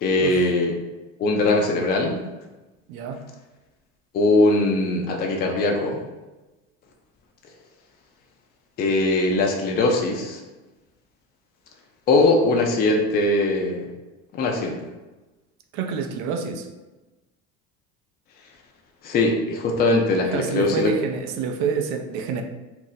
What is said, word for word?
eh, un derrame cerebral, Ya. un ataque cardíaco, eh, la esclerosis o un accidente. Un accidente. Creo que la esclerosis. Sí, y justamente la Claro, se le fue, esclerosis. degene- se le fue desen- degenerando.